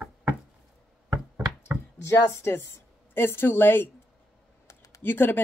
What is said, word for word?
Justice. It's too late. You could have been